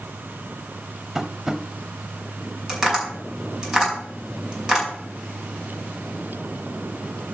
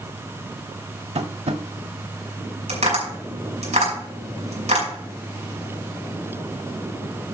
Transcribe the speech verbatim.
(no speech)